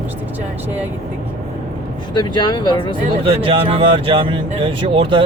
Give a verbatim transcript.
Şeye gittik. Şurada bir cami var. Orası evet, da. Burada evet, cami, cami var. Caminin evet. şey orada